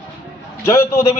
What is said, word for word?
জয়তু দেবী